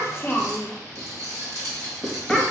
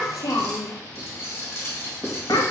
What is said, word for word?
Ten.